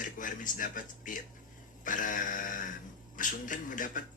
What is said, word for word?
requirements dapat para masundan mo, dapat